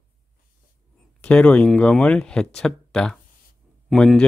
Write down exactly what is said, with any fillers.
개로 임금을 해쳤다. 먼저